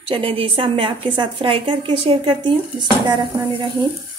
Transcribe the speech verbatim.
चलें जी, सब मैं आपके साथ फ्राई करके शेयर करती हूँ। बिस्मिल्लाहिर्रहमानिर्रहीम।